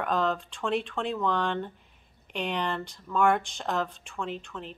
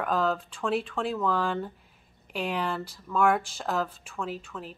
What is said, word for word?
of twenty twenty-one and March of twenty twenty-two.